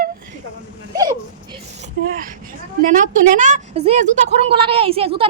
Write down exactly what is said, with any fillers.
নেনা তো নেনা যে জুতা খরঙ্গ লাগাই আইছে জুতার